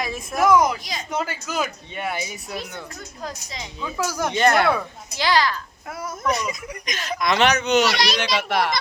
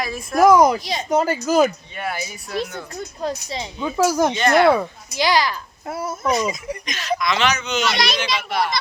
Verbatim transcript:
Elisa? No, she's yeah. not a good. Yeah, Elisa. He's no. a good person. Good person, yeah. Sure. Yeah. Oh. Amar bol,